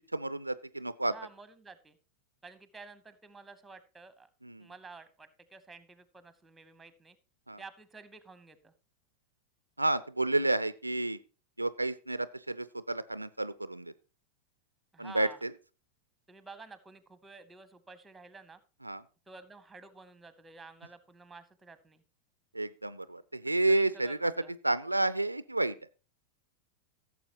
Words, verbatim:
तिथं मरून जाते की नको हां, आता? मरून जाते. कारण की त्यानंतर ते मला असं वाटतं अ, हं. मला वाटतं किंवा सायंटिफिक पण असेल मे बी माहीत नाही. ते हां. आपली चरबी खाऊन घेतं. हां, ते बोललेले आहे की जेव्हा काहीच नाही राहत, तर शरीर स्वतःला खाणं चालू करून देतं. पण हां. Bad days. तुम्ही बघा ना, कोणी खूप वेळ दिवस उपाशी राहिला ना, हां, तो एकदम हाडूक बनून जातो. त्याच्या अंगाला पूर्ण मांसच राहत नाही. एकदम बरोबर. तर आणि हे शरीर सगळं खातं. शरीरासाठी चांगलं आहे की वाईट आहे?